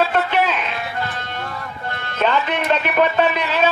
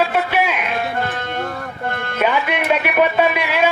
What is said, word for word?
Charging తగ్గిపోతుంది.